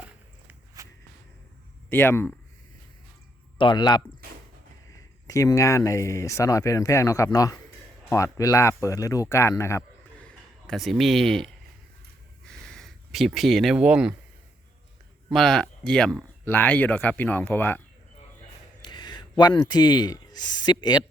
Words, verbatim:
เตรียมต้อนรับทีมงานในสาวน้อยเพชรบ้านแพงเนาะครับเนาะหอดเวลาเปิดฤดูกาลนะครับก็สิมีพี่ๆในวงมาเยี่ยมหลายอยู่ดอกครับพี่น้องเพราะว่าวันที่สิบเอ็ด